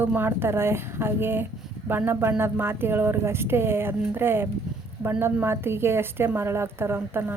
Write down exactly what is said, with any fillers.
ಮಾಡ್ತಾರೆ. ಹಾಗೆ ಬಣ್ಣ ಬಣ್ಣದ ಮಾತು ಹೇಳೋರ್ಗಷ್ಟೇ ಅಂದರೆ ಬಣ್ಣದ ಮಾತಿಗೆ ಅಷ್ಟೇ ಮರಳಾಗ್ತಾರೆ ಅಂತ ನಾನು